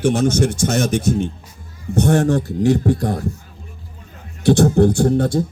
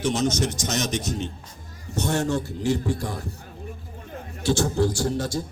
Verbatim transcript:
তো মানুষের ছায়া দেখিনি, ভয়ানক নির্বিকার। কিছু বলছেন না যে?